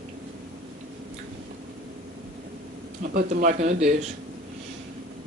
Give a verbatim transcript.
I put them like in a dish.